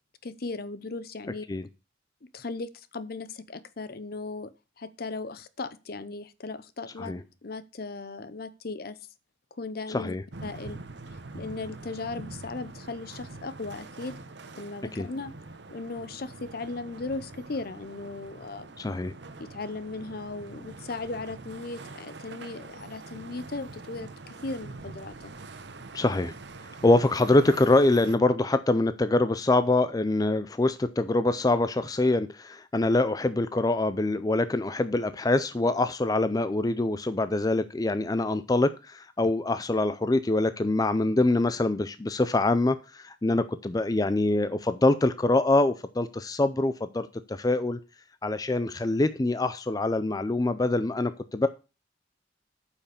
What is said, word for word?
كثيرة ودروس يعني أكيد. تخلّيك تتقبّل نفسك أكثر، إنه حتى لو أخطأت يعني حتى لو أخطأت ما صحيح، ت ما ت ما تيأس، كون دائمًا صحيح، متفائل، لإن التجارب الصعبة بتخلّي الشخص أقوى أكيد مثل ما أكيد، ذكرنا، وإنه الشخص يتعلم دروس كثيرة إنه آآ صحيح، يتعلم منها وتساعده على تنمية تنمي على تنميته وتطوير كثير من قدراته. صحيح. أوافق حضرتِك الرأي، لإن برضه حتى من التجارب الصعبة إن في وسط التجربة الصعبة شخصيًا أنا لا أحب القراءة بال ولكن أحب الأبحاث وأحصل على ما أريده وث بعد ذلك يعني أنا أنطلق أو أحصل على حريتي، ولكن مع من ضمن مثلًا بش بصفة عامة إن أنا كنت ب يعني فضّلت القراءة وفضّلت الصبر وفضّلت التفاؤل علشان خلّتني أحصل على المعلومة بدل ما أنا كنت ب